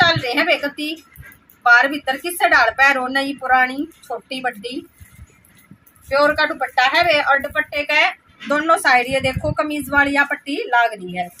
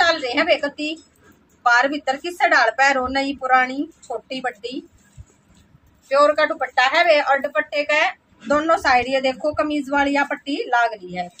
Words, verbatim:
डाल रहे हैं बेकती बार भीतर किससे डाल पैरो नई पुरानी छोटी बड्डी। प्योर का दुपट्टा है वे और दुपट्टे का दोनों साइड ये देखो कमीज वाली या पट्टी लाग रही है।